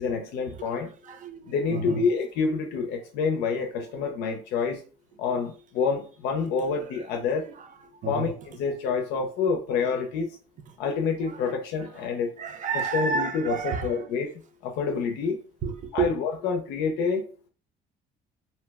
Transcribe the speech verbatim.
an excellent point. They need to be equipped to explain why a customer might choose on one, one over the other. Farming Mhm. is a choice of uh, priorities, ultimately protection and sustainability versus uh, weight affordability. I'll work on create a